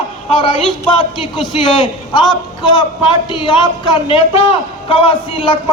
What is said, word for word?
और इस बात की खुशी है आपको पार्टी आपका नेता कवासी लखमा